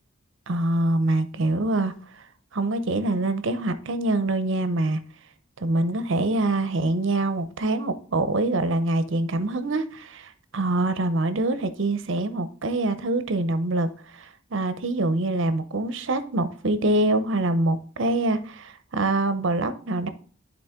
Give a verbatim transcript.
Ờ, mà, kiểu, ờ, hông có chỉ là lên kế hoạch cá nhân đâu nha, mà tụi mình có thể, a, hẹn nhau một tháng một buổi, gọi là, ngày truyền cảm hứng á. Ờ, rồi mỗi đứa là chia sẻ một cái, a, thứ truyền động lực, à, thí dụ như là một cuốn sách, một video hay là một cái, a, a, blog nào đó.